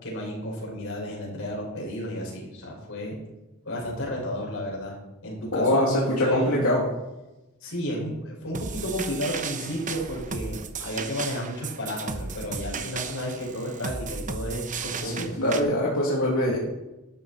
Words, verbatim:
que no hay inconformidades en la entrega de los pedidos y así. O sea, fue, fue bastante retador, la verdad. En tu Oh, caso, se escucha complicado. sí, es un- fue un poquito complicado al principio porque había que manejar muchos parámetros, pero ya al final sabes que todo es práctica y todo es Sí, costumbre. claro, ya después se vuelve